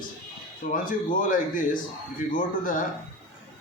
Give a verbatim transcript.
So once you go like this, if you go to the